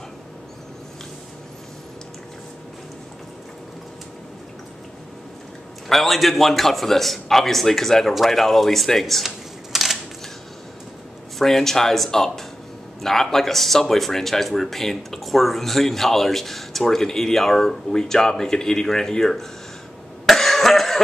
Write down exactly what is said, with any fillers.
I only did one cut for this, obviously, because I had to write out all these things. Franchise up. Not like a Subway franchise where you're paying a quarter of a million dollars to work an eighty hour a week job making eighty grand a year.